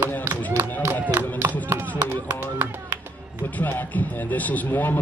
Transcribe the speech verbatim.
Announcers, we've now got the women's fifty-three on the track, and this is Moore